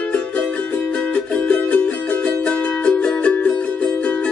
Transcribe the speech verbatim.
(no speech)